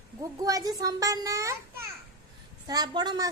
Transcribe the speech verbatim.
गुगु आज सोमवार ना श्रावण मास